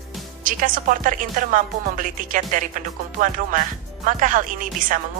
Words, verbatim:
Jika supporter Inter mampu membeli tiket dari pendukung tuan rumah, maka hal ini bisa mengubah